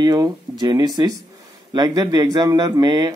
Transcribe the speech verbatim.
embryogenesis. Like that, the examiner may